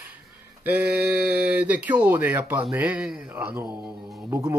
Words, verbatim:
えー、で今日ねやっぱねあの僕も